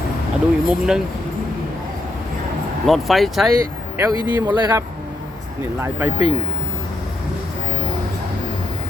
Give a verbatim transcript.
มาดูอีกมุมหนึ่งหลอดไฟใช้ แอล อี ดี หมดเลยครับนี่ลายไฟปิ้ง